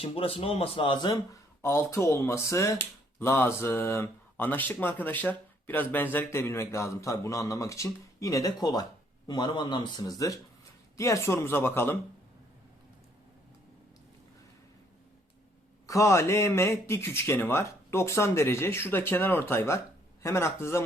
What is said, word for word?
Şimdi burası ne olması lazım? altı olması lazım. Anlaştık mı arkadaşlar? Biraz benzerlik de bilmek lazım. Tabi bunu anlamak için yine de kolay. Umarım anlamışsınızdır. Diğer sorumuza bakalım. K L M dik üçgeni var. doksan derece. Şurada kenarortay var. Hemen aklınıza